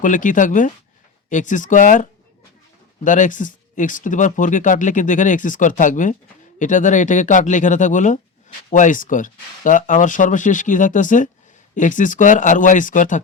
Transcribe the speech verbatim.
করলে কি থাকবে এক্স স্কোয়ার দ্বারা এক্স এক্স টু দি পাওয়ার ফোরকে কাটলে কিন্তু এখানে এক্স স্কোয়ার থাকবে, এটা দ্বারা এটাকে কাটলে এখানে থাকবে হলো ওয়াই স্কোয়ার। তা আমার সর্বশেষ কি থাকতেছে এক্স স্কোয়ার আর ওয়াই স্কোয়ার থাকবে।